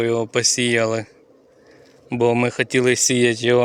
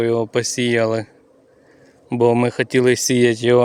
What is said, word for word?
Його посіяли, бо ми хотіли сіяти його